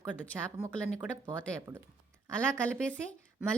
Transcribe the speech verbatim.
కొద్ది చేప ముక్కలన్నీ కూడా పోతాయి అప్పుడు. అలా కలిపేసి మళ్ళీ